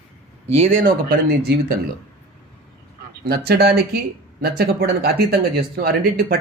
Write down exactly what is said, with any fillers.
ఏదైనా ఒక పని నీ జీవితంలో నచ్చడానికి నచ్చకపోవడానికి అతీతంగా చేస్తున్నావు, ఆ రెండింటిని